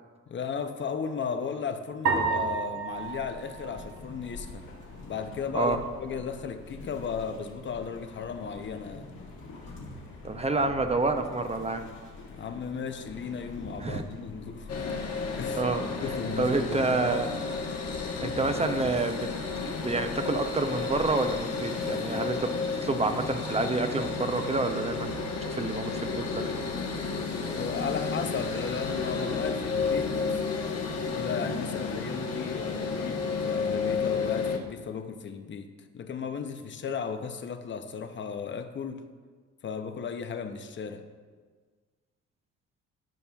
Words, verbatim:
انا في اول ما بولع الفرن ببقى معليه على الاخر عشان الفرن يسخن. بعد كده بقى لما اه. باجي ادخل الكيكه ب- بظبطه على درجه حراره معينه يعني. طب حلو يا عم، دوقنا في مرة ولا حاجة. يا عم ماشي، لينا يوم مع بعض نضيف. اه. طب انت انت مثلا بت... يعني بتاكل اكتر من بره ولا من البيت؟ يعني هل انت بتطلب عامة في العادي اكل من بره وكده، ولا دايما بتشوف اللي موجود في البيت بس؟ على حسب، لو قاعد في البيت كده يعني مثلا الايام دي اغلبيتها ببقى قاعد في البيت فباكل في البيت، لكن ما بنزل في الشارع او اكسل اطلع الصراحه اكل، فباكل اي حاجه من الشارع.